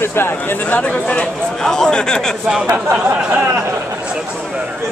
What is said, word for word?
Back, and then none of them